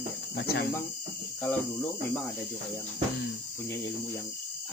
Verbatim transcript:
Ya, tapi memang kalau dulu memang ada juga yang hmm. punya ilmu yang